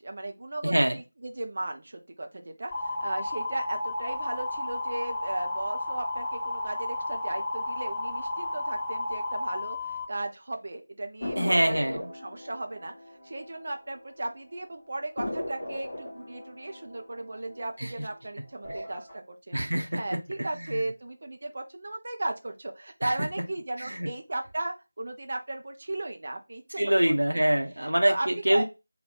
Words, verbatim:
আ মানে গুণগত হ্যাঁ। দিক থেকে যে মান সত্যি কথা যেটা, আ সেইটা এতটাই ভালো ছিল যে অ্যা বসও আপনাকে কোন কাজের এক্সট্রা দায়িত্ব দিলে উনি নিশ্চিন্ত থাকতেন যে একটা ভালো কাজ হবে। এটা নিয়ে পরে হ্যাঁ, আর হ্যাঁ। কোন সমস্যা হবে না। সেইজন্য আপনার উপর চাপিয়ে দিয়ে এবং পরে কথাটাকে একটু ঘুরিয়ে-টুরিয়ে সুন্দর করে বললেন যে, "আপনি যেন আপনার ইচ্ছা মতো এই কাজটা করছেন।" হ্যাঁ, ঠিক আছে। তুমি তো নিজের পছন্দ মতই কাজ করছ। তার মানে কি যেন এই চাপটা কোনদিন আপনার উপর ছিলই না। আপনি ইচ্ছে করে ছিলই না। করতেন। হ্যাঁ, আ তো মানে কে আপনি তো কেউ